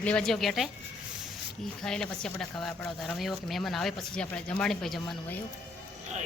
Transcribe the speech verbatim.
લેવા જેવો ગેટે એ ખાઈ લે પછી આપણે ખાવા આપણે રમે એવો કે મહેમાન આવે પછી આપણે જમાણી પછી જમવાનું હોય એવું